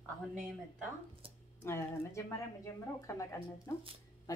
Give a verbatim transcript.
አሁን ነው የመጣ መጀመሪያ መጀመሪያው ከመቀነት ነው